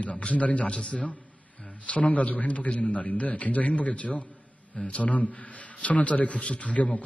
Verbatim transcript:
무슨 날인지 아셨어요? 천 원 가지고 행복해지는 날인데 굉장히 행복했죠. 저는 천 원짜리 국수 두 개 먹고